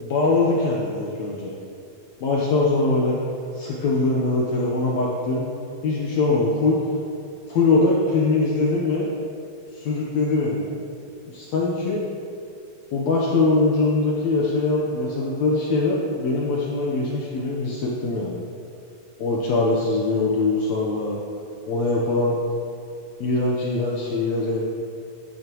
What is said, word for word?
Bağladı kendini hocam. Maçtan sonra böyle sıkıldığında telefona baktım. Hiçbir şey olmadı. Full, full oda filmi izledim mi? Sürükledi mi? Sanki o başka oyunculuğundaki yaşayan, yaşadıkları şeyler benim başımdan geçmiş gibi hissettim yani. O çaresizliği, o duygusallığı, ona yapılan iğrenç iğrenç şeyleri